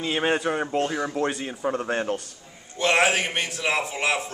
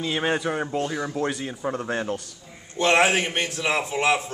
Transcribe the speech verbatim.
the Humanitarian Bowl here in Boise in front of the Vandals? Well, I think it means an awful lot for